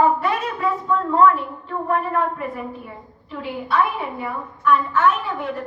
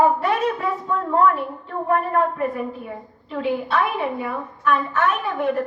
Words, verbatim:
A very blissful morning to one and all present here. Today I, Ananya, and I, Naveda,